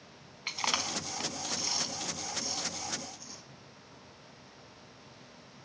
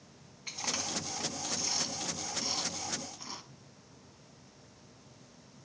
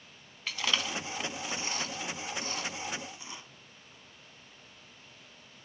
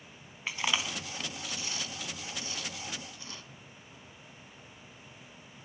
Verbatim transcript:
(no speech)